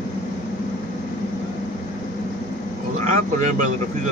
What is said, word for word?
Az átlag embernek a fizet